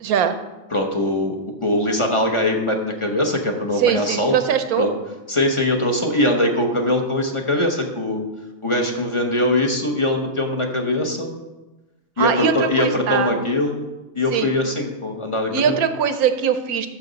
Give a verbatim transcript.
Já. Pronto, o o Lisanalgaim mete na cabeça, que é para não Sim, apanhar sim. sol. Trouxeste um? Pronto. Sim, sim, eu trouxe um e andei com o cabelo com isso na cabeça, que o o gajo que me vendeu isso, ele meteu-me na cabeça e Ah, e outra apertou e coisa apertou-me ah, aquilo e eu fui sim. assim, pô, andar E outra coisa que eu fiz